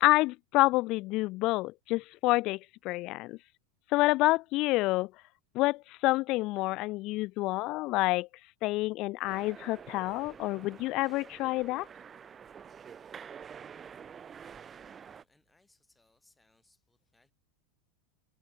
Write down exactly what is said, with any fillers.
I'd probably do both just for the experience. So what about you? What's something more unusual, like staying in Ice Hotel, or would you ever try that?